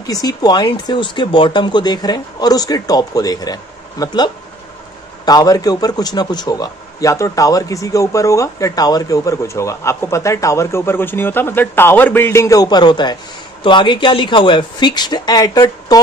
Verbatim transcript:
किसी पॉइंट से उसके बॉटम को देख रहे हैं और उसके टॉप को देख रहे हैं, मतलब टावर के ऊपर कुछ ना कुछ होगा, या तो टावर किसी के ऊपर होगा या टावर के ऊपर कुछ होगा। आपको पता है टावर के ऊपर कुछ नहीं होता, मतलब टावर बिल्डिंग के ऊपर होता है। तो आगे क्या लिखा हुआ है, फिक्स्ड एट अ टॉप